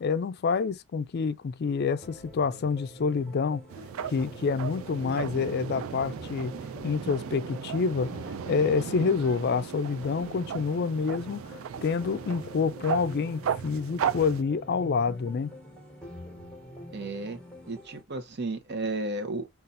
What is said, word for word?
é, não faz com que, com que essa situação de solidão, que, que é muito mais é, é da parte introspectiva, é, é, se resolva. A solidão continua mesmo tendo um corpo, um alguém físico ali ao lado, né? É, e tipo assim, é, o,